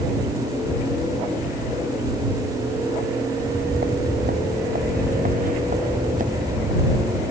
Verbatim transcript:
(no speech)